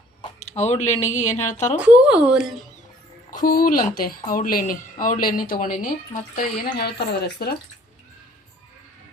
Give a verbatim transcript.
ಔಡ್ಲೆಣ್ಣಿಗೆ ಏನು ಹೇಳ್ತಾರೋ cool cool ಅಂತೆ ಔಡ್ಲೆಣ್ಣೆ ಔಡ್ಲೆಣ್ಣೆ ತೊಗೊಂಡಿನಿ ಮತ್ತು ಏನೋ ಹೇಳ್ತಾರೆ ಅದ್ರ ಹೆಸರು